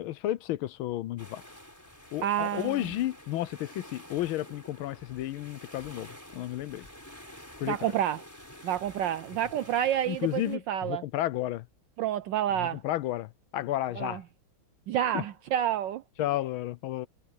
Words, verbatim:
Eu falei pra você que eu sou mão de vaca. O, ah. Hoje... Nossa, eu até esqueci. Hoje era pra mim comprar um S S D e um teclado novo. Eu não me lembrei. Vai comprar. Vai comprar. Vai comprar e aí Inclusive, depois me fala. Vou comprar agora. Pronto, vai lá. Vou comprar agora. Agora, já. Ah. Já. Tchau. Tchau, Laura. Falou.